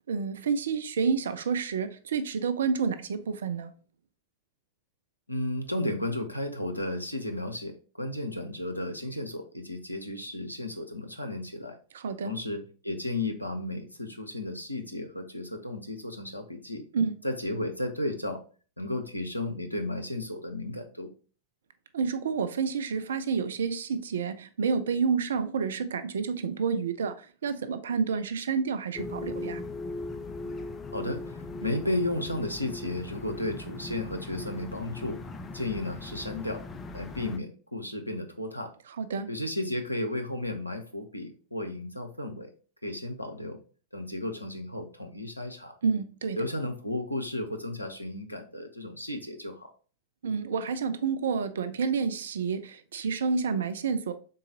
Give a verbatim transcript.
嗯，分析悬疑小说时最值得关注哪些部分呢？嗯，重点关注开头的细节描写、关键转折的新线索，以及结局时线索怎么串联起来。好的。同时，也建议把每次出现的细节和角色动机做成小笔记，嗯。在结尾再对照，能够提升你对埋线索的敏感度。呃，如果我分析时发现有些细节没有被用上，或者是感觉就挺多余的，要怎么判断是删掉还是保留呀？好的，没被用上的细节，如果对主线和角色没帮助，建议呢是删掉，来避免故事变得拖沓。好的。有些细节可以为后面埋伏笔或营造氛围，可以先保留，等结构成型后统一筛查，嗯，对的。留下能服务故事或增强悬疑感的这种细节就好。嗯，我还想通过短片练习提升一下埋线索。